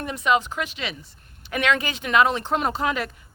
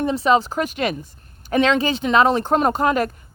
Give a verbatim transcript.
themselves Christians, and they're engaged in not only criminal conduct,